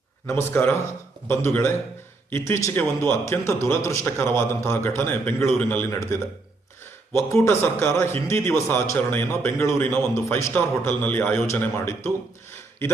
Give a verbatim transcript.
ನಮಸ್ಕಾರ ಬಂಧುಗಳೇ, ಇತ್ತೀಚೆಗೆ ಒಂದು ಅತ್ಯಂತ ದುರದೃಷ್ಟಕರವಾದಂತಹ ಘಟನೆ ಬೆಂಗಳೂರಿನಲ್ಲಿ ನಡೆದಿದೆ. ಒಕ್ಕೂಟ ಸರ್ಕಾರ ಹಿಂದಿ ದಿವಸ ಆಚರಣೆಯನ್ನು ಬೆಂಗಳೂರಿನ ಒಂದು ಫೈವ್ ಸ್ಟಾರ್ ಹೋಟೆಲ್ನಲ್ಲಿ ಆಯೋಜನೆ ಮಾಡಿತ್ತು.